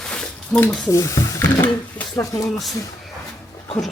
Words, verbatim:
mamasını, ıslak mamasını kurusun.